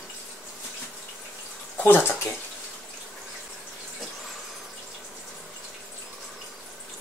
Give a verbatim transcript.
こうだったっけ？